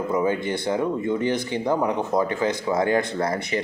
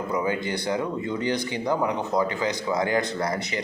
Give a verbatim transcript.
Provide చేశారు. UDS కింద మనకు forty five square yards land share